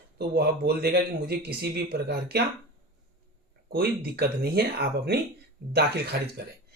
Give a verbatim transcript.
तो वह बोल देगा कि मुझे किसी भी प्रकार का कोई दिक्कत नहीं है, आप अपनी दाखिल खारिज करें।